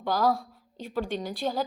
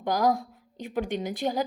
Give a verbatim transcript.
అబ్బా! ఇప్పటి దీని నుంచి ఎలా